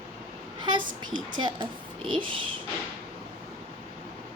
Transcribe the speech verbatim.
Has Peter a fish?